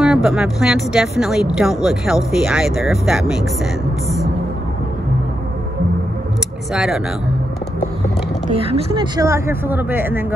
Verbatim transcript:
but my plants definitely don't look healthy either, if that makes sense. So I don't know. But yeah, I'm just gonna chill out here for a little bit and then go